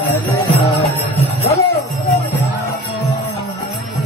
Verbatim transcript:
Hare